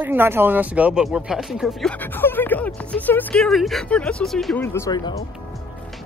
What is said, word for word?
Not telling us to go, but we're passing curfew. Oh my god, this is so scary. We're not supposed to be doing this right now.